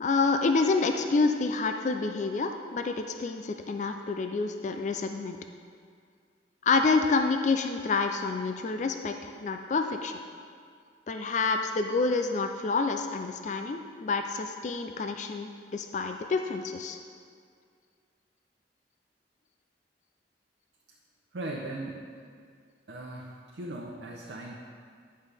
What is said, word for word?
Uh, it doesn't excuse the hurtful behavior, but it explains it enough to reduce the resentment. Adult communication thrives on mutual respect, not perfection. Perhaps the goal is not flawless understanding, but sustained connection despite the differences. Right, and uh, you know, as time